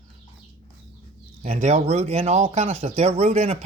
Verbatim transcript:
And they'll root in all kind of stuff. They'll root in a